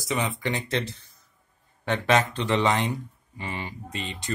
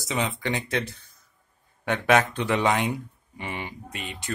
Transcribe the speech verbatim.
system. I've connected that back to the line, um, the tube.